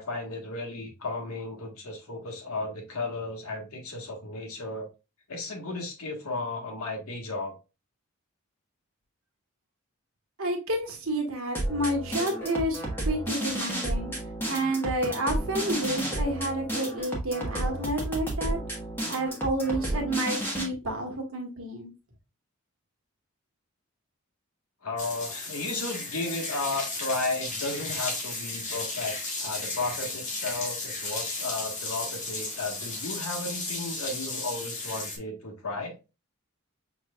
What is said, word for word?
find it really calming to just focus on the colors and pictures of nature. It's a good escape from uh, my day job. I can see that my job is pretty demanding, and I often wish I had a creative outlet like that. I've always admired people who can paint. Uh, you should give it a try. It doesn't have to be perfect. Uh, the process itself is what's uh, therapeutic. Uh, do you have anything uh, you've always wanted to try?